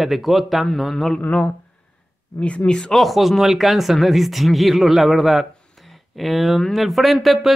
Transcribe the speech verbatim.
de Gotham, no, no, no, mis, mis ojos no alcanzan a distinguirlo, la verdad. Eh, en el frente, pues,